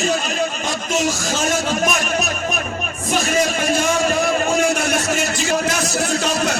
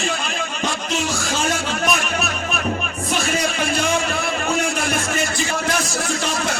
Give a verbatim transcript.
अब्दुल खालिक फखरे पंजाब उन्होंने लिखते जिगर दस रिकॉर्ड पर